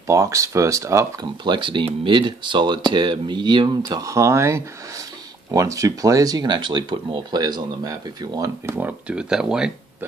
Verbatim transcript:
Box first up, complexity mid, solitaire medium to high. One to two players. You can actually put more players on the map if you want, if you want to do it that way.